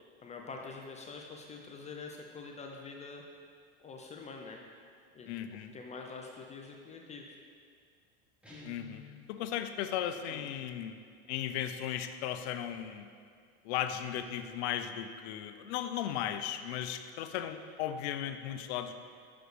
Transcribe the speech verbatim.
a maior parte das invenções conseguiu trazer essa qualidade de vida ao ser humano, né? E uhum. tem mais lados positivos do que negativos. Uhum. Tu consegues pensar assim em invenções que trouxeram lados negativos mais do que. Não, não mais, mas que trouxeram obviamente muitos lados